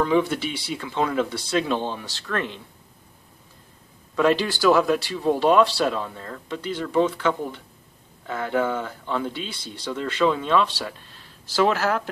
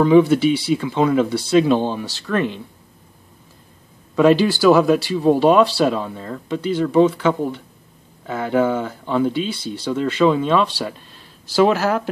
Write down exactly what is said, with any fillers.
remove the D C component of the signal on the screen. But I do still have that two volt offset on there, but these are both coupled at uh, on the D C, so they're showing the offset. So what happened